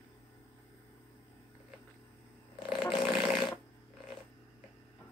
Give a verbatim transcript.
(no speech)